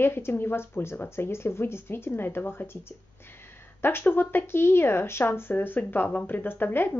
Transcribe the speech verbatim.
этим не воспользоваться, если вы действительно этого хотите. Так что вот такие шансы судьба вам предоставляет.